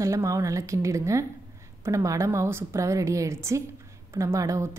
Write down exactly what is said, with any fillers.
நல்லா மாவு நல்லா கிண்டிடுங்க. இப்போ நம்ம அடை மாவு சூப்பராகவே ரெடி ஆகிடுச்சு. இப்போ நம்ம அடை ஊற்றி